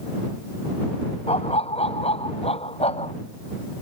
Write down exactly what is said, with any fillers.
(no speech)